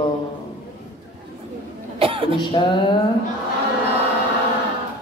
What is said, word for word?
Insya